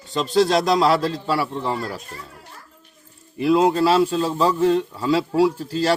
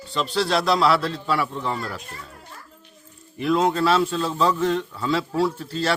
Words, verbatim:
सबसे ज़्यादा महादलित पानापुर गांव में रहते हैं। इन लोगों के नाम से लगभग हमें पूर्ण तिथि याद